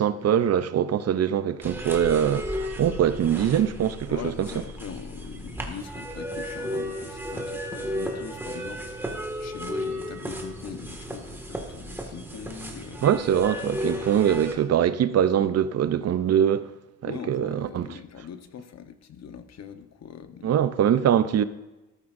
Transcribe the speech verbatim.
sympa. Je, je repense à des gens avec qui on pourrait. Euh... Oh, on pourrait être une dizaine, je pense, quelque chose comme ça. Ouais, c'est vrai, tu vois, ping-pong avec euh, par équipe, par exemple, deux, deux contre deux, avec Non, euh, un petit. faire d'autres sports, faire des petites Olympiades ou quoi. Ouais, on pourrait même faire un petit